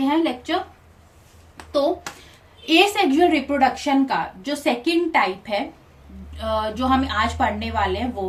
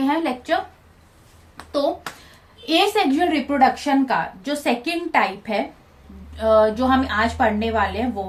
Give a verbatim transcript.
हैं लेक्चर। तो asexual reproduction का जो सेकंड टाइप है जो हम आज पढ़ने वाले हैं वो